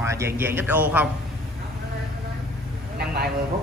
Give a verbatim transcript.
vàng vàng ích ô không? Năm bài mười phút.